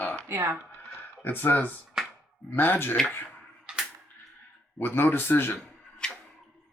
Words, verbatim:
Yeah. It says, magic with no decision.